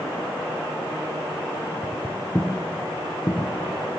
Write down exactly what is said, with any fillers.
(no speech)